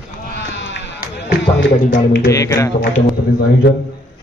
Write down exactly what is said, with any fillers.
चांगली बॅटिंग पाहायला मिळते. मोठं मोठं डिझाईन